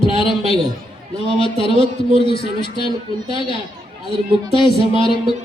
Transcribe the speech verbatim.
ಪ್ರಾರಂಭ ಆಗ್ಯದ. ನಾವು ಅವತ್ತು ಅರವತ್ತ್ಮೂರು ದಿವಸ ಅನುಷ್ಠಾನ ಕುಂತಾಗ ಅದ್ರ ಮುಕ್ತಾಯ ಸಮಾರಂಭಕ್ಕೆ